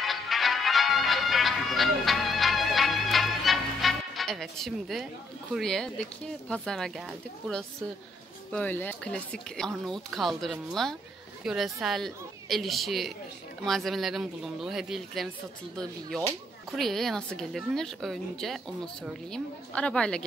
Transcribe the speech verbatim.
Evet, şimdi Kurye'deki pazara geldik. Burası böyle klasik Arnavut kaldırımla yöresel el işi malzemelerin bulunduğu, hediyeliklerin satıldığı bir yol. Kurye'ye nasıl gelinir? Önce onu söyleyeyim. Arabayla